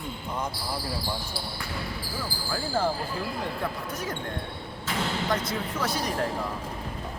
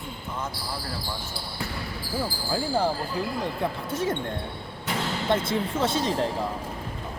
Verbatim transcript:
아, 다 그냥 많잖아. 그럼 가을이나 뭐 해운이면 그냥 박 터지겠네. 딱 지금 휴가 시즌이다, 이거.